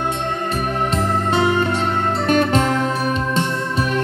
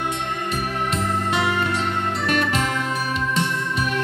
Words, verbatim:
(no speech)